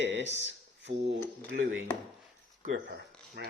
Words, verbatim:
this for gluing gripper. Right.